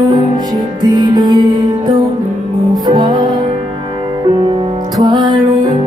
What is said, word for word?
J'ai délié dans mon froid, toi long.